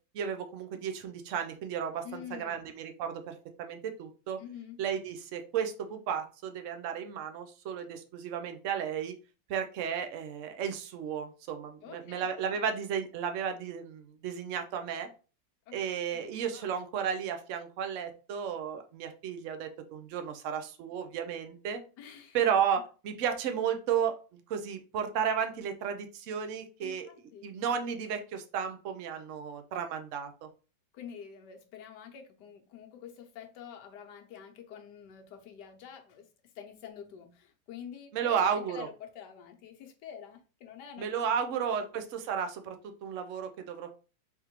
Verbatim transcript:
Io avevo comunque dieci undici anni, quindi ero abbastanza Mh. grande, mi ricordo perfettamente tutto. Mh-mh. Lei disse: "Questo pupazzo deve andare in mano solo ed esclusivamente a lei perché, ehm, è il suo." Nsomma, me me Okay. l'a l'aveva dise l'aveva di mhmm, designato a me, e Okay, io ce l'ho wow. ancora lì a fianco al letto. Mia figlia ho detto che un giorno sarà suo ovviamente, però mi piace molto, mhmm, così portare avanti le tradizioni che i Infatti. i nonni di vecchio stampo mi hanno tramandato. Quindi, ehm, speriamo anche che comu comunque questo affetto avrà avanti anche con tua figlia. Già s stai iniziando tu, quindi Me lo magari anche lei lo auguro. porterà avanti. Si spera, che non è una Me lo cosa auguro e questo sarà soprattutto un lavoro che dovrò